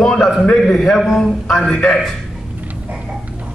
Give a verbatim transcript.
one that made the heaven and the earth.